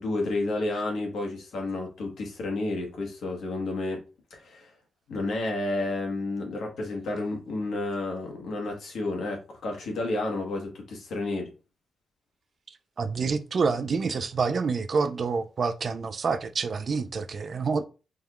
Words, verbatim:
due tre italiani, poi ci stanno tutti stranieri e questo secondo me non è mm, rappresentare un- un, eh, una nazione, ecco, calcio italiano, ma poi sono tutti stranieri. Addirittura, dimmi se sbaglio, mi ricordo qualche anno fa che c'era l'Inter che erano